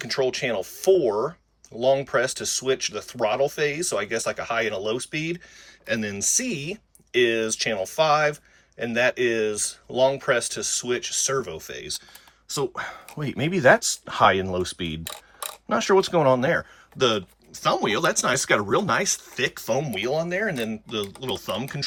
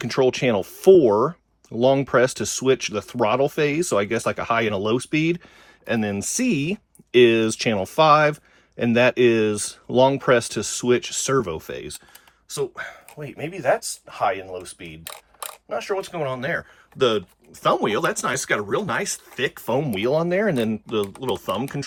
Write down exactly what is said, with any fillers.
control channel four, long press to switch the throttle phase, so I guess like a high and a low speed. And then C is channel five, and that is long press to switch servo phase. So wait, maybe that's high and low speed. Not sure what's going on there. The thumb wheel, that's nice. It's got a real nice thick foam wheel on there, and then the little thumb control